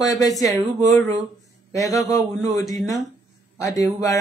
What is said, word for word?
Ko ebe ti eru boro. Ke koko wu no odina. Ade ubara.